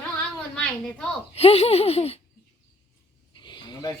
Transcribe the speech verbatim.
น้องเอาเงินใหม่เลยโทษได้